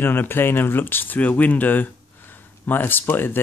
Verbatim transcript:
on a plane and looked through a window might have spotted them.